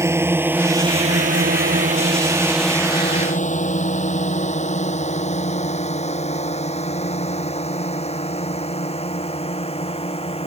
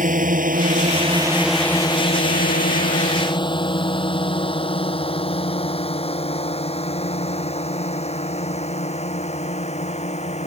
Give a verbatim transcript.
(no speech)